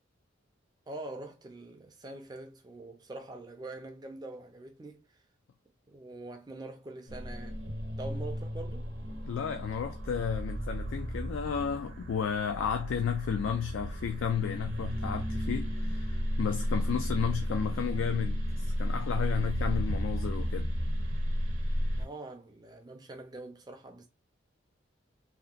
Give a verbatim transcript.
اه رحت السنة اللي فاتت، وبصراحة الأجواء هناك جامدة وعجبتني، وأتمنى أروح كل سنة يعني. أنت أول مرة تروح برضو؟ لا انا رحت من سنتين كده، وقعدت هناك في الممشى في كامب هناك، رحت قعدت فيه. بس كان في نص الممشى، كان مكانه جامد، بس كان احلى حاجه هناك يعني المناظر وكده. اه الممشى هناك جامد بصراحة.